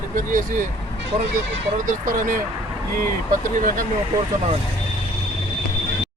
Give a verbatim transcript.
Repair చేసి పునరుద్ధరిస్తారని ఈ పత్రిక మేము కోరుతున్నామండి.